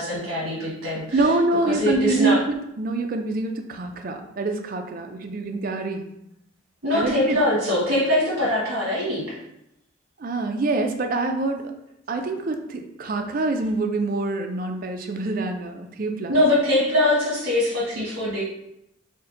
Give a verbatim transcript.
and carry with them No, no, because you're it is confusing it not. with no, you're confusing it with khakra. That is khakra, which you can carry. No, Have you tried thepla it? also. Thepla is the paratha, right? Ah, yes, but I've heard. I think uh, th- khakra is would be more non-perishable than uh, thepla, No, is but it? thepla also stays for three, four days.